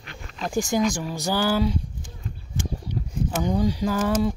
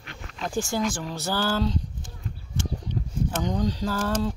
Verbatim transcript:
ati sen zung zam angun nam